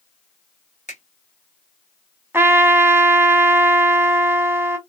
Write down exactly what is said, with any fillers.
(no speech)